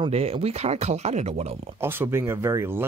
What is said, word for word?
it, and we kind of collided or whatever. Also being a very